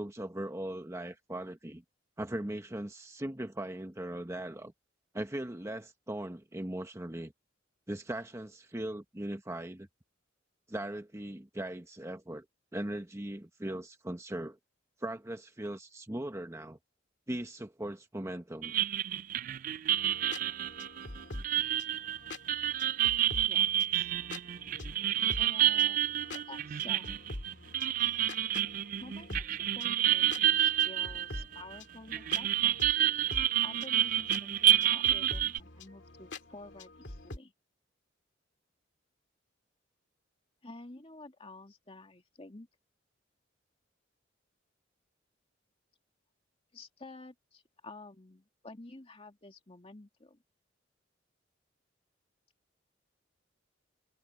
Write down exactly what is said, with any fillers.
improves overall life quality. Affirmations simplify internal dialogue. I feel less torn emotionally. Discussions feel unified. Clarity guides effort. Energy feels conserved. Progress feels smoother now. Peace supports momentum. Yes. Uh, Momentum supported feels powerful reflection. Affirmations maintain that rhythm and move to forward easily. And you know what else that I think is that um when you have this momentum,